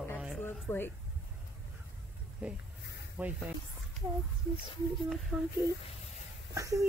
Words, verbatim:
Absolutely. Okay. What do you think? That's a sweet little funky.